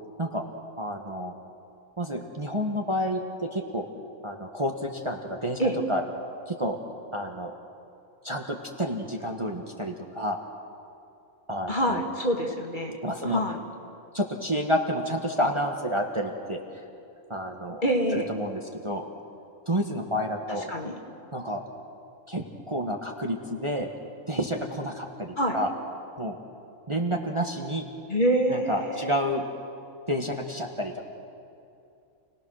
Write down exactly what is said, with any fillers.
なんか、あの、まず日本の場合って結構、あの、交通機関とか電ええ。車とか、結構、あの、ちゃんとぴったりに時間通りに来たりとか、あはい、の、そうですよね。ま、その、はい。ちょっと遅延があってもちゃんとしたアナウンスがあったりって、あの、ええええ。すると思うんですけど、ドイツの場合だと、確かに。なんか、結構な確率で電車が来なかったりとはい。か、もう連絡なしに、へなんか違え。う電車が来ちゃったりと